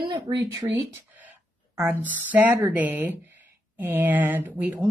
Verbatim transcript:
retreat on Saturday, and we only